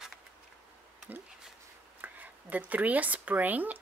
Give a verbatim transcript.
The tree spring